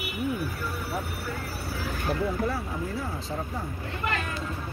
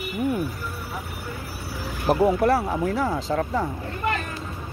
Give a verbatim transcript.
Hmm. Bagoong pa lang, amoy na, sarap na.